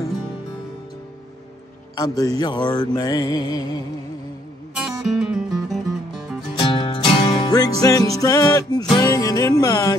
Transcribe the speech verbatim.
I'm the yard man. Briggs and Stratton's ringing in my